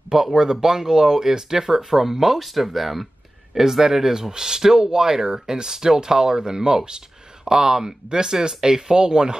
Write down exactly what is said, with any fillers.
But where the bungalow is different from most of them is that it is still wider and still taller than most. Um, this is a full one